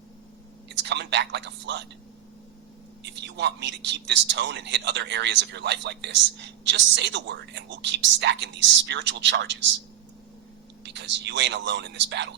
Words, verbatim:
It's coming back like a flood. If you want me to keep this tone and hit other areas of your life like this, just say the word and we'll keep stacking these spiritual charges. Because you ain't alone in this battle,